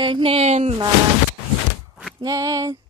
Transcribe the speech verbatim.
Nena, nena.